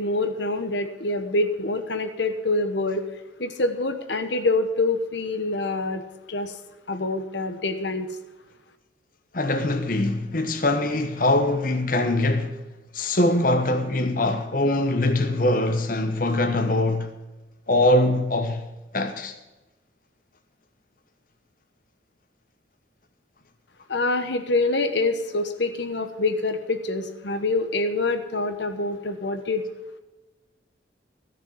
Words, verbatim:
more grounded, a bit more connected to the world. It's a good antidote to feel uh, stress about uh, deadlines. And definitely, it's funny how we can get so caught up in our own little worlds and forget about all of that. Uh, it really is. So, speaking of bigger pictures, have you ever thought about what you